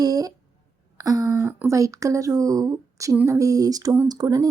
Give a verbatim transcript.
ఏ ఆహ్, white colour చిన్నవి stones కూడా నేను